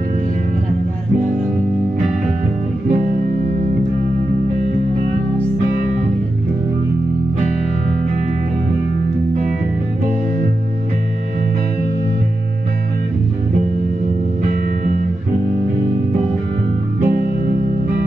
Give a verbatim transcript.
(no speech)